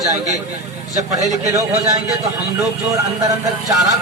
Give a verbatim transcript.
जाएंगे। जब पढ़े लिखे लोग हो जाएंगे तो हम लोग जो अंदर अंदर चारा